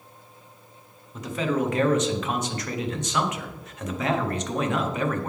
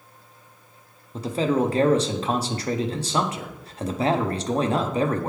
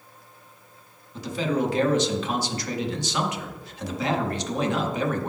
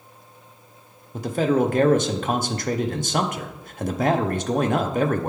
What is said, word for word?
With the federal garrison concentrated in Sumter and the batteries going up everywhere,